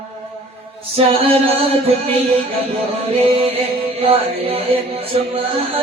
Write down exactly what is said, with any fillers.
সারা দুনিয়া ভরে গায়ে